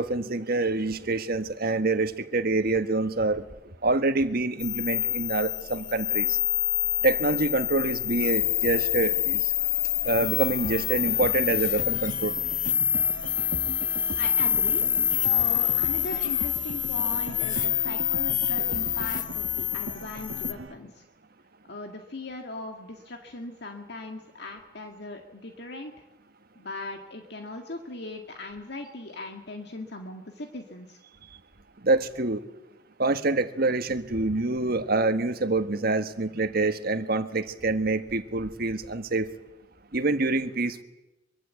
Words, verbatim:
Fencing uh, registrations and uh, restricted area zones are already being implemented in uh, some countries. Technology control is be just uh, is uh, becoming just as important as a weapon control. I agree. Uh, another interesting point is the psychological impact of the advanced weapons. Uh, the fear of destruction sometimes act as a deterrent, but it can also create anxiety and tensions among the citizens. That's true. Constant exploration to new uh, news about missiles, nuclear tests, and conflicts can make people feel unsafe, even during peace